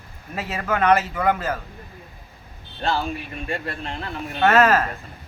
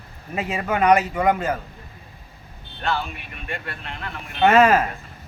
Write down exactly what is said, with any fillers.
இன்னைக்கு இருப்போம் நாளைக்கு சொல்ல முடியாது. அவங்களுக்கு பேர் பேசுனாங்கன்னா நமக்கு